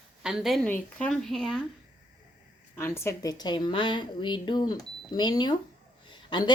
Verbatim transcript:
and then we come here and set the timer. We do menu, and then